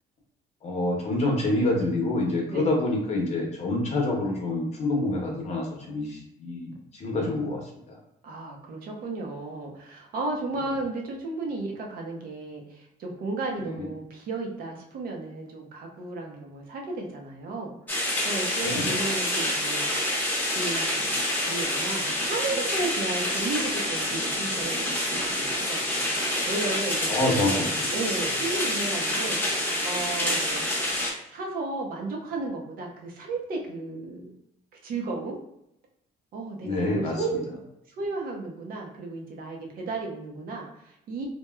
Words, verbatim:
어 점점 재미가 들리고 이제 네. 그러다 보니까 이제 점차적으로 좀 충동 구매가 늘어나서 지금 이 시 이 지금까지 온 것 같습니다. 아 그러셨군요. 아 정말 네. 근데 좀 충분히 이해가 가는 게 좀 공간이 네. 너무 비어 있다 싶으면은 좀 가구랑 이런 걸 사게 되잖아요. 네 그렇게 네네. 되면은 또 이제 그 가게가 사는 거에 대한 재미도 좀 있으셔 있으실 수 있을 것 같아요. 원래 이제 아 뭐 감사합니다. 예 충동 구매라는 게 어 사서 만족하는 것보다 그 살 때 그 그 즐거움? '어 내가 네 이걸 소유 맞습니다. 소유하는구나. 그리고 인제 나에게 배달이 오는구나.' 이